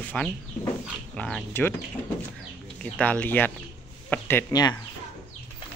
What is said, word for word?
Fun. Lanjut kita lihat pedetnya.